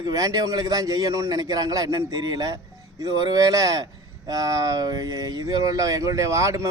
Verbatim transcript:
வேண்டியவங்களுக்கு தான் செய்யணும்னு நினைக்கிறாங்களா என்னன்னு தெரியல. இது ஒருவேளை இது உள்ள எங்களுடைய வார்டு